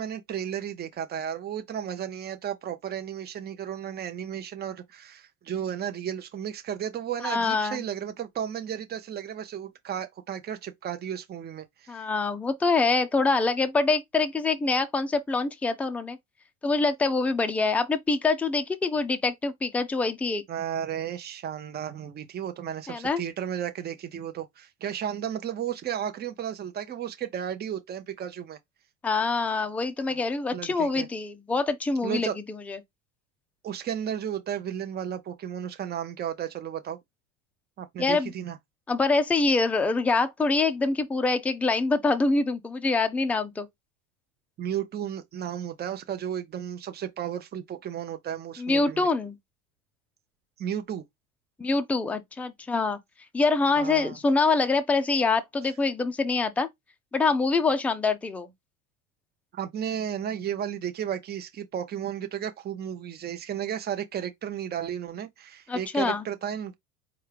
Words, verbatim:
मैंने ट्रेलर ही देखा था यार, वो इतना मजा नहीं आया था। प्रॉपर एनिमेशन नहीं करो उन्होंने, एनिमेशन और जो है ना रियल उसको मिक्स कर दिया, तो वो है ना अजीब सा ही हाँ। लग रहा है। मतलब टॉम एंड जेरी तो ऐसे लग रहा है बस उठा उठा के और चिपका दिए उस मूवी में। हाँ वो तो है, थोड़ा अलग है, बट एक तरीके से एक नया कॉन्सेप्ट लॉन्च किया था उन्होंने, तो मुझे लगता है वो भी बढ़िया है। आपने पीकाचू देखी थी, कोई डिटेक्टिव पीकाचू आई थी एक? अरे शानदार मूवी थी वो तो, मैंने है सबसे ना। थिएटर में जाके देखी थी वो तो। क्या शानदार, मतलब वो उसके आखिरी में पता चलता है कि वो उसके डैडी होते हैं पिकाचू में, हाँ वही तो मैं कह रही हूँ, अच्छी लड़के मूवी के। थी, बहुत अच्छी मूवी मैं च, लगी थी मुझे। उसके अंदर जो होता है विलन वाला पोकेमोन, उसका नाम क्या होता है, चलो बताओ। आपने यार देखी थी ना। अब पर ऐसे ये र- र- याद थोड़ी है एकदम की पूरा एक एक लाइन बता दूंगी तुमको, मुझे याद नहीं नाम तो। म्यूटू नाम होता है उसका, जो एकदम सबसे पावरफुल पोकेमोन होता है उस मूवी में। म्यूटून। म्यूटू। म्यूटू, अच्छा अच्छा। यार हाँ, ऐसे हाँ सुना हुआ लग रहा है, पर ऐसे याद तो देखो एकदम से नहीं आता। बट हाँ, मूवी बहुत शानदार थी वो। आपने ना ये वाली देखी, बाकी इसकी पोकेमोन की तो क्या खूब मूवीज है। इसके अंदर क्या सारे कैरेक्टर नहीं डाले इन्होंने। एक अच्छा। कैरेक्टर था इन